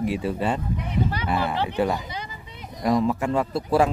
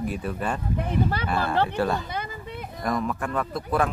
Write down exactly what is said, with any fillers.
gitu kan. Nah itulah eh, makan waktu kurang